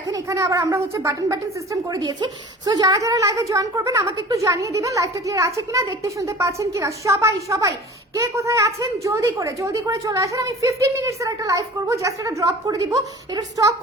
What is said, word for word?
এখন এখানে আবার আমরা হচ্ছে বাটন বাটন সিস্টেম করে দিয়েছি। সো যারা যারা লাইভে জয়েন করবেন আমাকে একটু জানিয়ে দিবেন লাইভটা ক্লিয়ার আছে কিনা, দেখতে শুনতে পাচ্ছেন কিনা। সবাই সবাই কে কোথায় আছেন জলদি করে জলদি করে চলে আসেন। আমি ফিফটিন মিনিটসের একটা লাইভ করবো, জাস্ট একটা ড্রপ করে দিব, এটা স্টপ